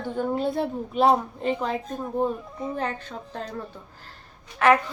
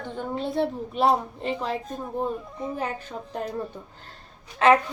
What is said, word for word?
দুজন মিলে যা ভুগলাম এই কয়েকদিন ভোর পুরো এক সপ্তাহের মতো। এখন